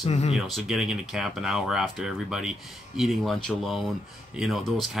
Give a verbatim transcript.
And, mm-hmm. you know, so getting into camp an hour after everybody, eating lunch alone, you know, those kind